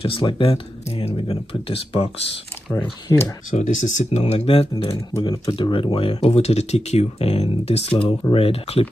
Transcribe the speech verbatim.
just like that. And we're gonna put this box right here. So this is sitting on like that, and then we're gonna put the red wire over to the T Q, and this little red clip